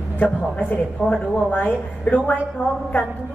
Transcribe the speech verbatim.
จะบอกให้เสด็จพ่อรู้เอาไว้รู้ไว้พร้อมกัน